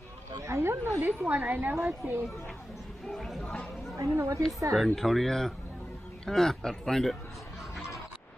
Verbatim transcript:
I don't know this one. I never see. I don't know what is that. Franconia. Ah, I'll find it.